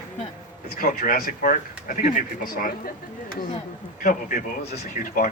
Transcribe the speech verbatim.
It's called Jurassic Park. I think a few people saw it. A couple of people. It was just a huge block.